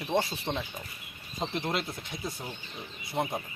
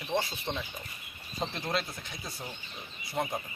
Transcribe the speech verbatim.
কিন্তু অসুস্থ না একটাও, সবকে দৌড়াইতেছে, খাইতেছে সমান তালে।